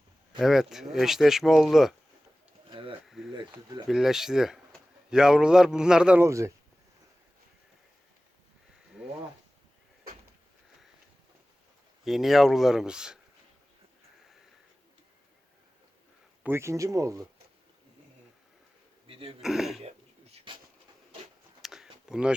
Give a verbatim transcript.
Evet, eşleşme oldu. Evet, birleştirdiler. Birleşti. Yavrular bunlardan olacak. Oh. Yeni yavrularımız. Bu ikinci mi oldu? Bir de bir şey yapmış. Bunlar